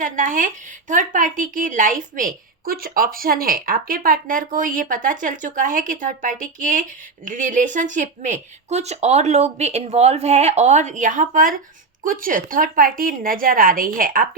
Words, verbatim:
करना है। Third party की लाइफ में कुछ ऑप्शन है। आपके पार्टनर को ये पता चल चुका है कि थर्ड पार्टी के रिलेशनशिप में कुछ और लोग भी इन्वॉल्व है और यहाँ पर कुछ थर्ड पार्टी नज़र आ रही है। आप